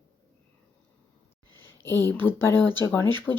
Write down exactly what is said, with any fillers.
এই বুধবারে হচ্ছে গণেশ পুজো।